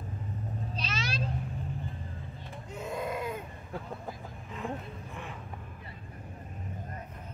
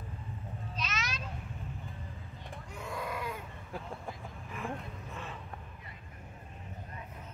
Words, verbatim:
Dad?